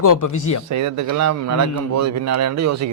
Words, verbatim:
விஷயம் செய்யறதுக்கெல்லாம் நடக்கும் போது பின்னாலே யோசிக்கிறேன்.